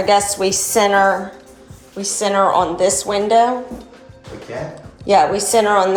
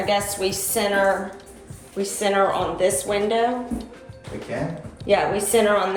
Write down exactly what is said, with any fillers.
I guess we center, we center on this window. We can? Yeah, we center on